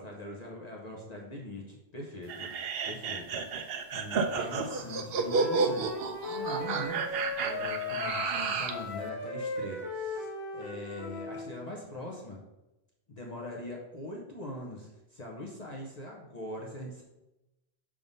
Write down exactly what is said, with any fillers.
zero zero é a velocidade de limite. Perfeito. Perfeito. Aquela estrela. É, a estrela mais próxima demoraria oito anos. Se a luz saísse agora, se a gente